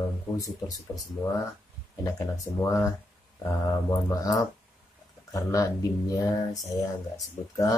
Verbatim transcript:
super-super semua, enak-enak semua. Uh, mohon maaf karena dimnya saya nggak sebutkan.